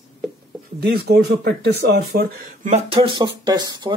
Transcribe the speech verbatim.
These codes of practice are for methods of tests for